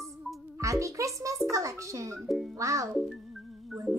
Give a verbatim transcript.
Happy Christmas collection! Wow!